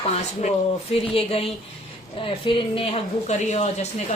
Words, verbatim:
पाँच मिनट फिर ये गई, फिर इनने हग्गू करी और जसने का